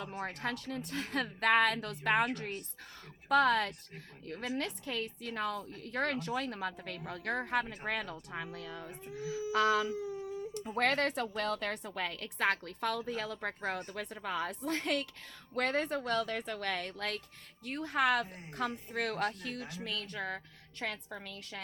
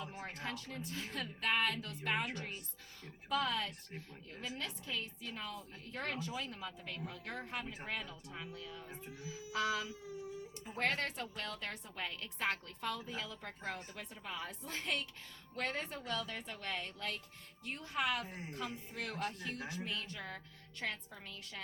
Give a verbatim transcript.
more attention into that and those boundaries. But in this case, you know, you're enjoying the month of April. You're having a grand old time, Leos. Um, where there's a will, there's a way. Exactly. Follow the yellow brick road, the Wizard of Oz. Like, where there's a will, there's a way. Like, you have come through a huge, major transformation.